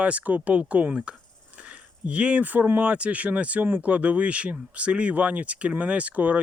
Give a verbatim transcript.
Аського полковника. Є інформація, що на цьому кладовищі в селі Іванівці Кельменецького району